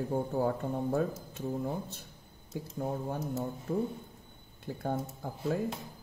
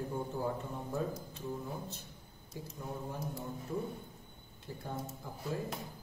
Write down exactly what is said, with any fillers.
Go to auto number through nodes, pick node one, node two, click on apply.